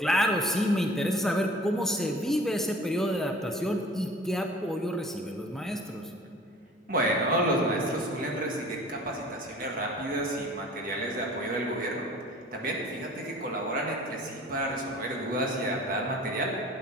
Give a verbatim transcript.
Claro, sí, me interesa saber cómo se vive ese periodo de adaptación y qué apoyo reciben los maestros. Bueno, los maestros suelen recibir capacitaciones rápidas y materiales de apoyo del gobierno. También fíjate que colaboran entre sí para resolver dudas y adaptar material.